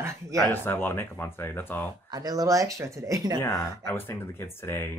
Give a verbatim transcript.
Uh, yeah. I just have a lot of makeup on today, that's all. I did a little extra today. No. Yeah, I was saying to the kids today,